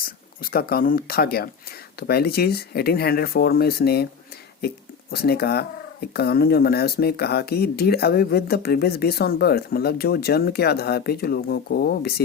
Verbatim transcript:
उसका कानून था क्या? तो पहली चीज़ अठारह सौ चार में उसने एक उसने कहा एक कानून जो बनाया उसमें कहा कि deed away with the privilege based on birth, मतलब जो जन्म के आधार पे जो लोगों को विशेष